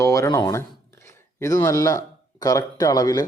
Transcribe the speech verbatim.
തോരണമാണ്. ഇത് നല്ല കറക്റ്റ് അളവിൽ